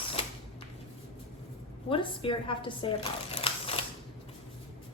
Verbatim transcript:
What does Spirit have to say about this?